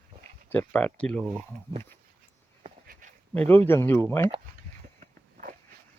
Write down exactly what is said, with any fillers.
เจ็ดแปดกิโลไม่รู้ยังอยู่ไหม